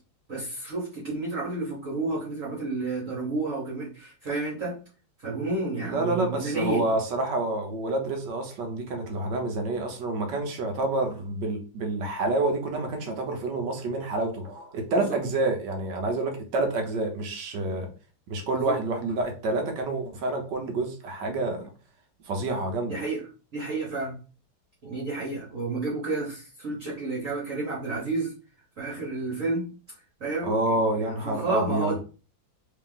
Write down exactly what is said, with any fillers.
بس شفت كميه العربيات اللي فجروها وكميه العربيات اللي ضربوها وكميه، فاهم انت؟ فجنون يعني لا لا لا، بس هو وميزانيه. الصراحة ولاد رزق أصلا دي كانت لوحدها ميزانية أصلا، وما كانش يعتبر بال... بالحلاوة دي كلها، ما كانش يعتبر فيلم مصري من حلاوته. التلات بالظبط. أجزاء يعني، أنا عايز أقول لك التلات أجزاء مش مش كل واحد بالظبط. لوحده، لا التلاتة كانوا فعلا كل جزء حاجة فظيعة دي جامدة. حقيقه، دي حقيقه فعلا. يعني دي حقيقه، وهم جابوا كده صوره شكل كده كريم عبد العزيز في اخر الفيلم، فاهم؟ آه يا نهار فخلاص، ما هو أبيض.